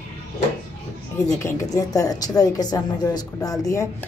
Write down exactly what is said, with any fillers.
ये देखें कितने अच्छे तरीके से हमने जो इसको डाल दिया है।